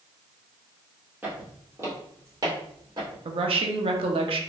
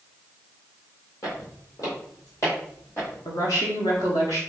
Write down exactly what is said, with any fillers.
A rushing recollection